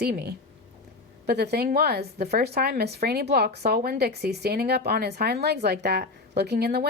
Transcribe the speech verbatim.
see me. But the thing was, the first time Miss Franny Block saw Winn-Dixie standing up on his hind legs like that, looking in the window,